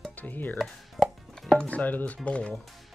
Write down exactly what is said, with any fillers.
to here, inside of this bowl.